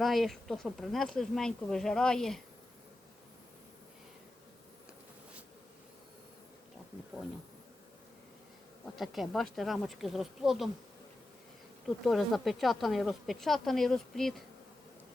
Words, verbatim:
Вижирає, то, що принесли жменьку, вижирає. Так, не поняв. Отаке, бачите, рамочки з розплодом. Тут теж запечатаний, розпечатаний розплід.